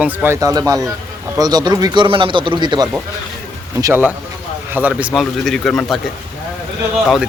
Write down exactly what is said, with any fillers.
Response পাই তাহলে মাল আপনারা যতটুকু রিকোয়ারমেন্ট আমি ততটুকু দিতে পারবো ইনশাল্লাহ। হাজার পিস মাল যদি রিকোয়ারমেন্ট থাকে তাও